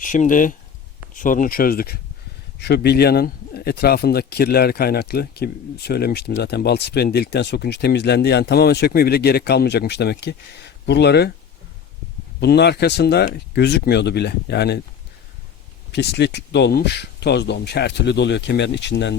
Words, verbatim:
Şimdi sorunu çözdük. Şu bilyanın etrafındaki kirler kaynaklı ki söylemiştim zaten, balta spreyini delikten sokunca temizlendi. Yani tamamen sökmeye bile gerek kalmayacakmış demek ki. Buraları bunun arkasında gözükmüyordu bile. Yani pislik dolmuş, toz dolmuş. Her türlü doluyor kemerin içinden.